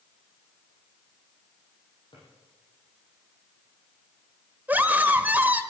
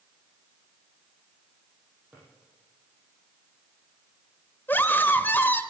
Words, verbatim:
(no speech)